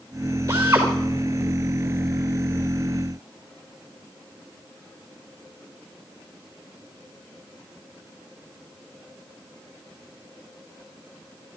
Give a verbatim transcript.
(no speech)